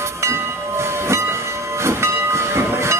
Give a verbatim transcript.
(no speech)